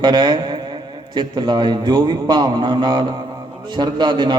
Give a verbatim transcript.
ਕਰੈ ਚਿਤ ਲਾਏ। ਜੋ ਵੀ ਭਾਵਨਾ ਨਾਲ ਸ਼ਰਧਾ ਦੇ ਨਾਲ